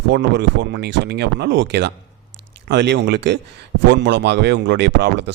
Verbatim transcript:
Phone நம்பருக்கு phone பண்ணி சொன்னீங்க அப்படின்னாலும் ஓகே தான். அதுலேயே உங்களுக்கு ஃபோன் மூலமாகவே உங்களுடைய ப்ராப்ளத்தை